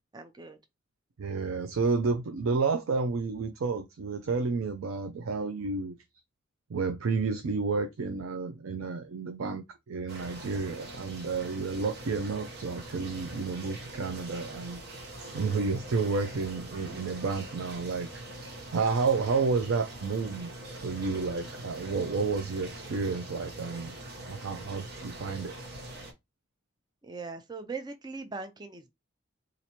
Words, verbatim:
I'm good. Yeah. So the the last time we we talked, you were telling me about how you were previously working uh, in a, in the bank in Nigeria, and uh, you were lucky enough to actually, you know, move to Canada, and and so you're still working in, in a bank now. Like, how how how was that move for you? Like, uh, what what was your experience like, and how how did you find it? Yeah, so basically banking is